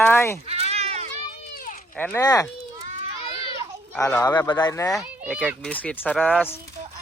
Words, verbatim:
એને હાલો હવે બધાને એક એક બિસ્કિટ સરસ